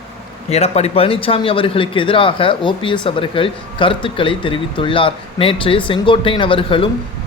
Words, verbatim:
எடப்பாடி பழனிசாமி அவர்களுக்கு எதிராக ஓபிஎஸ் அவர்கள் கருத்துக்களை தெரிவித்துள்ளார். நேற்று செங்கோட்டையன் அவர்களும்